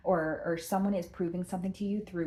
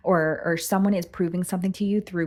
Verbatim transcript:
or or someone is proving something to you through